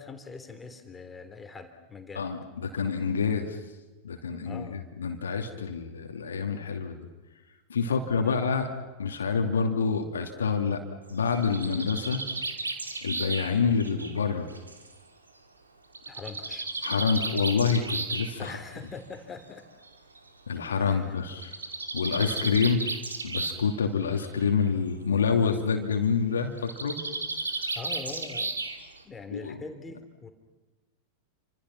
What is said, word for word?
خمسة اس ام اس لاي حد مجانا. اه ده كان انجاز، ده كان انجاز، اه ده انت عشت ال- الايام الحلوه دي. في فتره انا بقى مش عارف برضو عشتها ولا لا، بعد المدرسه البياعين اللي بيبقوا بره. حرنكش. حرنك، والله كنت لسه الحرنكش والايس كريم، البسكوته بالايس كريم الملوث ده الجميل ده، فاكره؟ اه اه يعني الحاجات دي